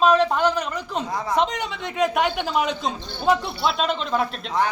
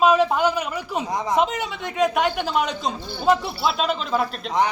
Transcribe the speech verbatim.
பாதங்களுக்கும் சபையிடம் தாய் தந்த மாளுக்கும் உமக்கு கோட்டாட கொடி வணக்கங்கள்.